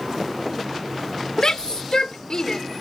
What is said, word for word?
Mister Penis!